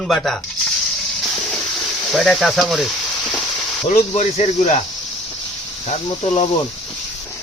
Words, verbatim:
বাটা, কয়টা কাঁচামরিচ, হলুদ মরিচের গুঁড়া, স্বাদ মতো লবণ,